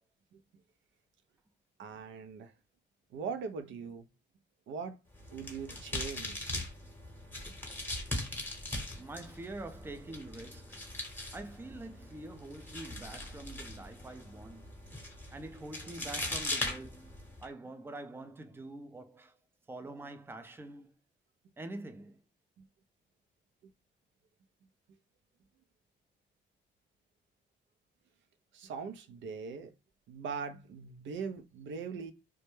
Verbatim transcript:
And what about you? What would you change? My fear of taking risks. I feel like fear holds me back from the life I want, and it holds me back from the way I want, what I want to do, or p- follow my passion, anything. Sounds day, but brave, bravely